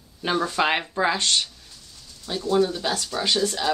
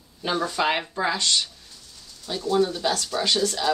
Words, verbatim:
Number five brush, like one of the best brushes ever.